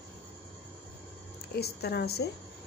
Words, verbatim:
इस तरह से